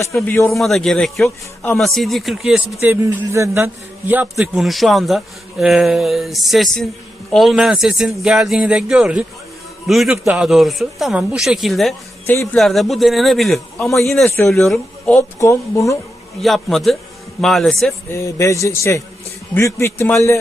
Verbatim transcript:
Başka bir yoruma da gerek yok. Ama C D kırk U S B tape'imizden yaptık bunu şu anda. Ee, sesin olmayan sesin geldiğini de gördük. Duyduk daha doğrusu. Tamam, bu şekilde teyplerde bu denenebilir. Ama yine söylüyorum, Opcom bunu yapmadı maalesef. Ee, B C şey büyük bir ihtimalle